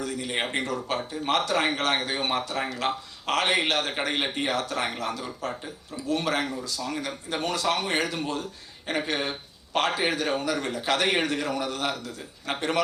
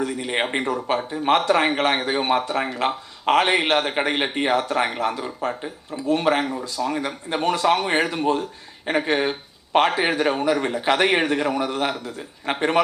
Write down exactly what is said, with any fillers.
பொழுதினிலே அப்படின்ற ஒரு பாட்டு, மாத்துறாங்களாம் எதையோ மாத்துறாங்களாம், ஆளே இல்லாத கடையில் டீ ஆத்துறாங்களாம் அந்த ஒரு பாட்டு, அப்புறம் பூமராங்னு ஒரு சாங். இந்த இந்த மூணு சாங்கும் எழுதும்போது எனக்கு பாட்டு எழுதுகிற உணர்வு இல்லை, கதை எழுதுகிற உணர்வு தான் இருந்தது. நான் பெரும்பாலும்